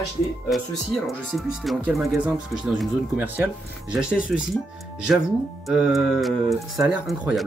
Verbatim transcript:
acheté euh, ceci, alors je sais plus c'était dans quel magasin parce que j'étais dans une zone commerciale, j'ai acheté ceci, j'avoue, euh, ça a l'air incroyable.